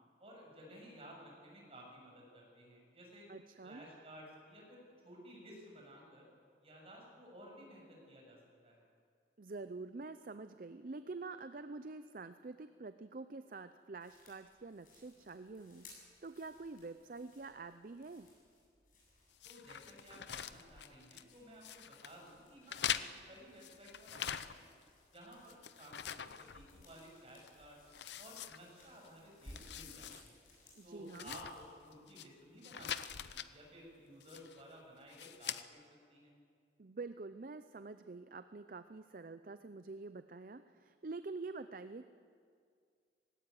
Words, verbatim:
और जगहें याद रखने में काफ़ी मदद करते हैं। जैसे अच्छा। फ्लैश कार्ड्स या फिर छोटी लिस्ट बनाकर याददाश्त को और भी बेहतर किया जा सकता है। ज़रूर, मैं समझ गई। लेकिन ना अगर मुझे सांस्कृतिक प्रतीकों के साथ फ्लैश कार्ड्स या नक्शे चाहिए हों, तो क्या कोई वेबसाइट या ऐप भी है? तो जैसा कि आप जानना चाह रहे हैं, तो मैं आपको बता दूँ कि हाँ, कई वेबसाइट और ऐप हैं, जहाँ पर सांस्कृतिक प्रतीकों वाले फ्लैश कार्ड और नक्शा आधारित लिंक मिल जाते हैं। जी तो हाँ। आप छोटी लिस्ट भी बना सकते हैं या फिर यूज़र द्वारा बनाए गए कार्ड देख सकती हैं। बिल्कुल, मैं समझ गई। आपने काफ़ी सरलता से मुझे ये बताया। लेकिन ये बताइए